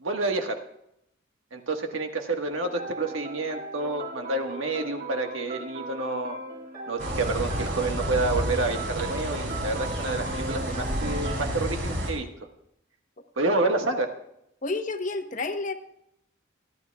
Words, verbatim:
vuelve a viajar. Entonces tienen que hacer de nuevo todo este procedimiento, mandar un medium para que el niñito no, no que, perdón, que el joven no pueda volver a viajar de nuevo. Y la verdad es que es una de las películas más, más terroríficas que he visto. Podríamos ver la saga. Oye, yo vi el tráiler.